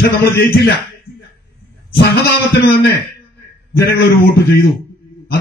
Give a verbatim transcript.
പക്ഷെ നമ്മൾ ജയിച്ചില്ല. സഹതാപത്തിന് തന്നെ ജനങ്ങൾ ഒരു വോട്ട് ചെയ്തു.